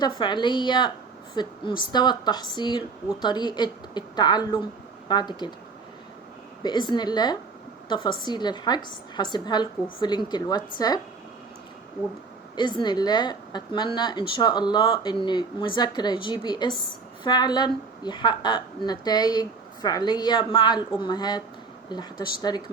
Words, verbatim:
فعلية في مستوى التحصيل وطريقة التعلم بعد كده. بإذن الله تفاصيل الحجز هسيبها لكم في لينك الواتساب، وبإذن الله أتمنى إن شاء الله إن مذاكرة جي بي إس فعلا يحقق نتائج فعلية مع الأمهات اللي هتشترك